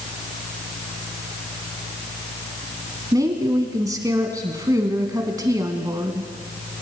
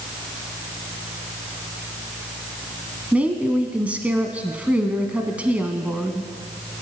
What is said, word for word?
Maybe we can scare up some fruit or a cup of tea on board.